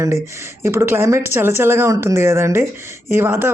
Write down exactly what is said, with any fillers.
అండి. ఇప్పుడు క్లైమేట్ చల్లచల్లగా ఉంటుంది కదండి. ఈ వాతావరణం